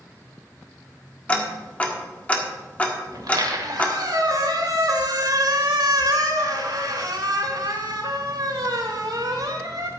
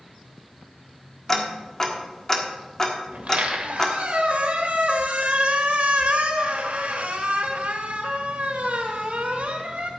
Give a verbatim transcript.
(no speech)